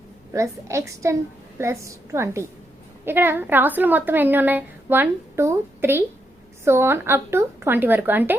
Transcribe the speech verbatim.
Plus X ten plus twenty. ఇక్కడ రాసులు మొత్తం ఎన్ని ఉన్నాయి? One two three so on up to twenty వరకు, అంటే